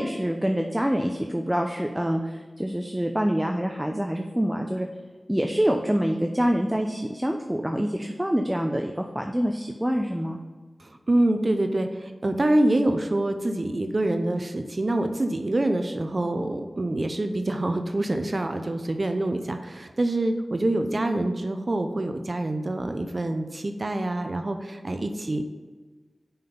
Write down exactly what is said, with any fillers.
是跟着家人一起住，不知道是呃就是是伴侣啊还是孩子还是父母啊，就是也是有这么一个家人在一起相处，然后一起吃饭的这样的一个环境和习惯，是吗？嗯，对对对，呃，当然也有说自己一个人的时期。那我自己一个人的时候，嗯，也是比较图省事儿啊，就随便弄一下。但是我觉得有家人之后，会有家人的一份期待啊，然后哎一起